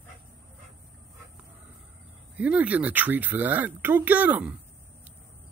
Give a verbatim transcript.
You're not getting a treat for that. Go get him.